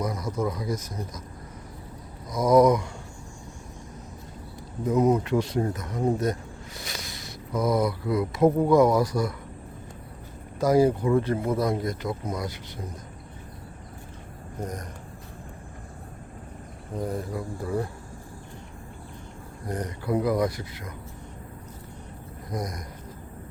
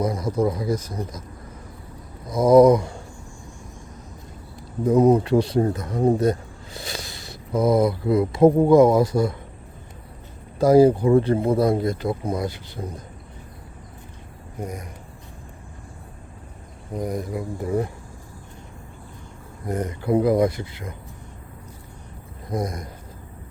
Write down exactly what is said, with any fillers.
하도록 하겠습니다. 어, 너무 좋습니다. 하는데 어, 그 폭우가 와서 땅에 고르지 못한 게 조금 아쉽습니다. 예. 예, 여러분들 예, 건강하십시오. 예.